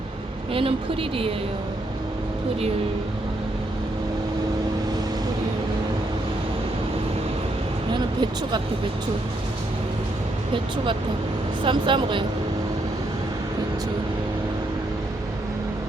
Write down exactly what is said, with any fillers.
얘는 프릴이에요. 프릴. 프릴. 얘는 배추 같아, 배추. 배추 같아. 쌈 싸먹어요. 배추.